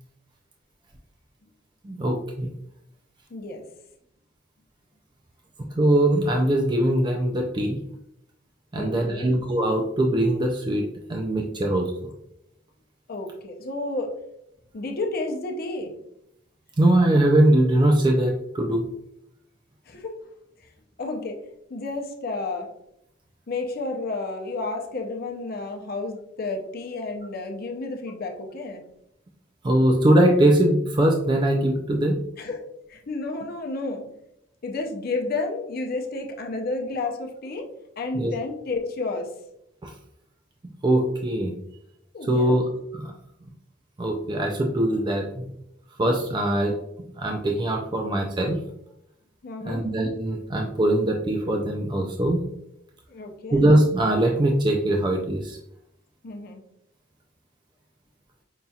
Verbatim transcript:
Okay. Yes. So I'm just giving them the tea, and then I'll Okay. go out to bring the sweet and mixture also. Okay. So, did you taste the tea? No, I haven't. You did not say that to do. Okay. Just uh, make sure uh, you ask everyone uh, how's the tea and uh, give me the feedback, okay? Oh, should I taste it first, then I give it to them? No, no, no. You just give them, you just take another glass of tea and Yes. then taste yours. Okay. Yeah. So, uh, okay, I should do that. First, I I'm taking out for myself, Uh-huh. and then I'm pouring the tea for them also. Okay. Just uh, let me check it how it is. Mm-hmm.